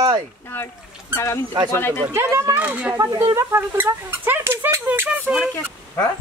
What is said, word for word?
दादा